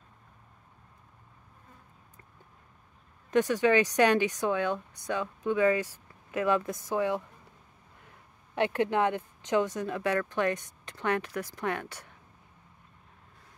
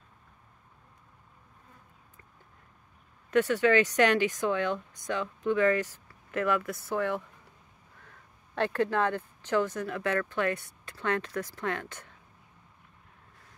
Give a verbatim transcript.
This is very sandy soil, so blueberries, they love this soil. I could not have chosen a better place to plant this plant.